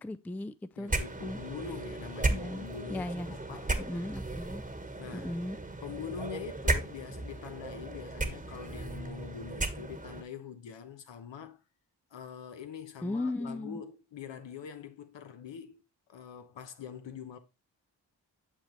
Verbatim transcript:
creepy gitu. Pembunuh ya namanya. Ya ya. Mm, okay. Nah, mm. pembunuhnya itu biasa ditandai biasanya kalau dia mau membunuh itu ditandai hujan sama uh, ini sama mm. lagu di radio yang diputer di uh, pas jam tujuh malam.